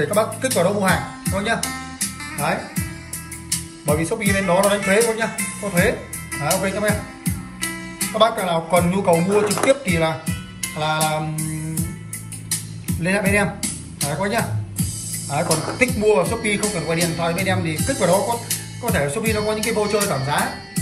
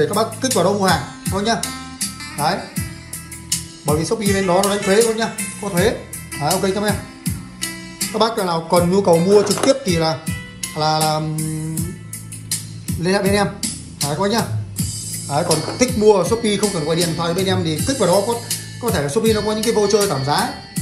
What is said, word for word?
để các bác kích vào đó mua hàng các bác nhá. Đấy, bởi vì Shopee lên đó nó đánh thuế các bác nhá, có thuế. Đấy, ok các em. Các bác nào còn nhu cầu mua trực tiếp thì là là, là liên hệ bên em. Đấy các bác nhá. Đấy, còn thích mua ở Shopee không cần gọi điện thoại bên em thì kích vào đó có có thể Shopee nó có những cái voucher giảm giá ấy.